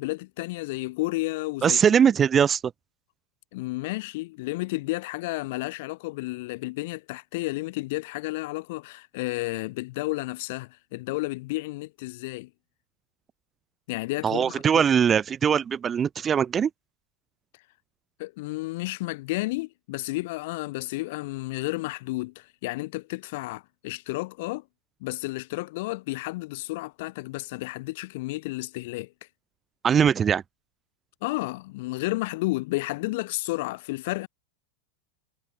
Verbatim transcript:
البلاد التانية زي كوريا وزي. بس ليميتد يا اسطى. ماشي، ليميتد ديت حاجة ملهاش علاقة بال... بالبنية التحتية، ليميتد ديت حاجة لها علاقة آه، بالدولة نفسها، الدولة بتبيع النت ازاي، يعني ديت هو في نقطة دول، تانية. في دول بيبقى النت فيها مجاني. مش مجاني، بس بيبقى اه بس بيبقى م- غير محدود، يعني انت بتدفع اشتراك اه بس الاشتراك دوت بيحدد السرعة بتاعتك، بس ما بيحددش كمية الاستهلاك. انليميتد يعني. اه غير محدود، بيحدد لك السرعة في الفرق.